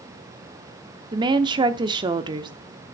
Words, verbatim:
The man shrugged his shoulders.